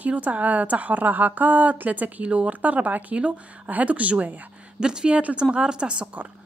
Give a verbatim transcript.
كيلو تاع تاع حره هكا، ثلاثة كيلو ورطه، ربعة كيلو هذوك الجوايح. درت فيها ثلاث مغارف تاع السكر،